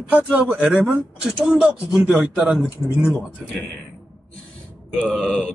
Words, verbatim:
하드하고 엘엠은 확실히 좀 더 구분되어 있다는 느낌이 있는 것 같아요. 네. 그